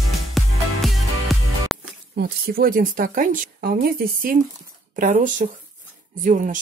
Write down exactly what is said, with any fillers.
Вот, всего один стаканчик, а у меня здесь семь проросших зернышек.